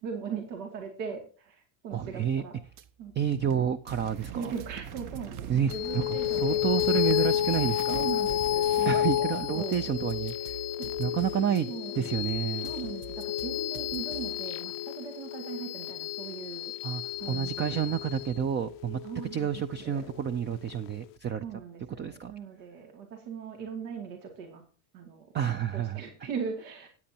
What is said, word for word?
部門に飛ばされて、このあ、しがつかえー、ら。え、うん、営業からですか？営業から、そうそうなんです。え、自なんか分で、そう相当それ珍しくないですか？ そうなんです。そいくらローテーションとはいえ、う、なかなかないそうですよね。そうなんです。だから全然異分野で全く別の会社に入ったみたいな、そういう、あ、同じ会社の中だけど、もう全く違うそうなんです。職種のところにローテーションで移られたっていうそうなんです。ことですか？なので、私もいろんな意味でちょっと今、あの、葛藤してるっていう